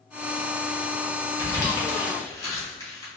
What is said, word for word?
(no speech)